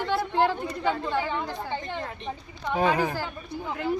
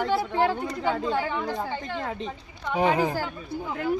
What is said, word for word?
ரெண்டு